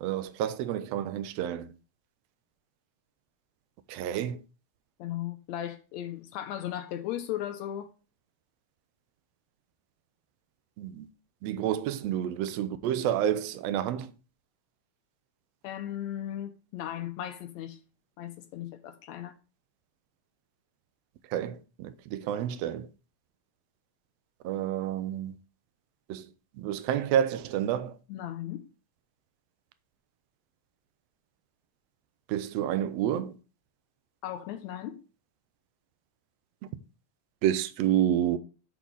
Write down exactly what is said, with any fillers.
Also aus Plastik und ich kann man da hinstellen. Okay. Genau. Vielleicht eben, frag mal so nach der Größe oder so. Wie groß bist denn du? Bist du größer als eine Hand? Ähm, nein, meistens nicht. Meistens bin ich etwas kleiner. Okay, die kann man hinstellen. Ähm, bist, du bist kein Kerzenständer? Nein. Bist du eine Uhr? Auch nicht, nein. Bist du